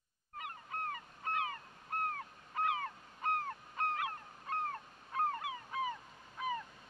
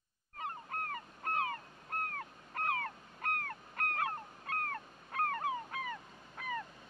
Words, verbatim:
(no speech)